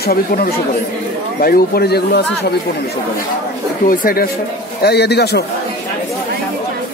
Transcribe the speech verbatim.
সবই পনেরোশো করে, বাইরে উপরে যেগুলো আছে সবই পনেরোশো করে। একটু ওই সাইডে আসো, এই এদিকে আসো।